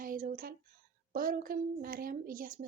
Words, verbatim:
ተያይዘውታል። ባሮክም ማርያም እያስመ